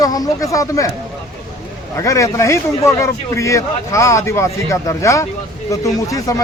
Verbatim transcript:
तो हम लोग के साथ में अगर इतना ही तुमको अगर प्रिय था आदिवासी का दर्जा तो तुम उसी समय